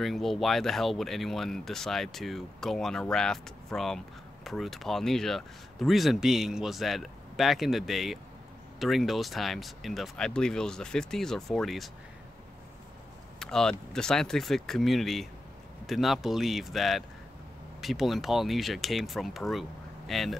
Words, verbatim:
Well, why the hell would anyone decide to go on a raft from Peru to Polynesia? The reason being was that back in the day, during those times, in the I believe it was the fifties or forties, uh, the scientific community did not believe that people in Polynesia came from Peru, and